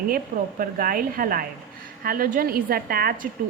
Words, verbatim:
Proper Gile halide. Halogen is attached to